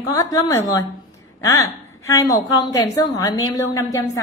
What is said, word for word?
có ít lắm mọi người. Đó, hai một không kèm số hội em luôn năm trăm sáu mươi.